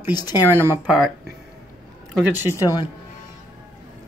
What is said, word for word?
He's tearing them apart. Look what she's doing.